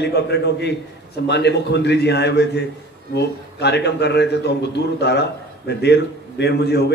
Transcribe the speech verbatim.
Helicopter, क्योंकि सम्मान्य मुख्यमंत्री जी आए हुए थे, वो कार्यक्रम कर रहे थे तो हमको दूर उतारा। मैं देर देर मुझे हो गई।